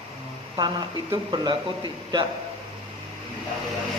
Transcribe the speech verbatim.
tanah itu berlaku tidak